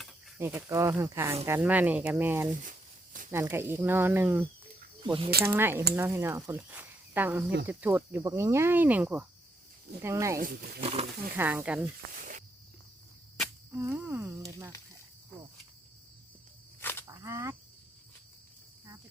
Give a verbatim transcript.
นี่ก็ก็ข้างๆกันมานี่กับแมนนั่นก็อีกนอหนึ่งผลอยู่ทางไหนพี่น้องพี่น้องคนตั้งเห็ดถุดอยู่บักง่ายๆหนึ่งขวอยู่ทางไหนข้างๆกันอืมเด็ดมากค่ะปาด